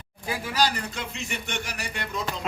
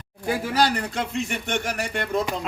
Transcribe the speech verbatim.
เก่งตัวนั้นนี่มันก็ฟรีเซ็นเตอร์กันในเต็มรถน้อง